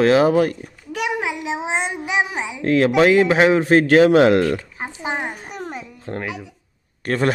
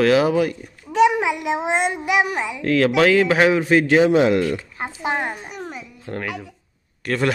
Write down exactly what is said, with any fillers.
يا باي جمل وجمل. يا باي بحاول في الجمل حصانة. خلينا نعيد كيف